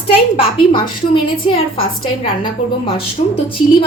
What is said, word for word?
Time বাপি mushroom এনেছে আর first time রান্না করব মাশরুম। তো চিলি